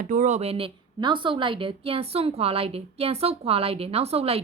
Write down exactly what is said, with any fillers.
တိုးတော့ပဲနဲ့နောက်ဆုတ်လိုက်တယ်ပြန်စွန့်ခွာလိုက်တယ်ပြန်ဆုတ်ခွာလိုက်တယ်နောက်ဆုတ်လိုက်